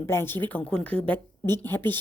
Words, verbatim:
แปลงชีวิตของคุณคือ Big Happy